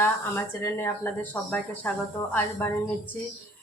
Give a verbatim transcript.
আমার চ্যানেলে আপনাদের সবাইকে স্বাগত। আজ বানিয়ে নিচ্ছি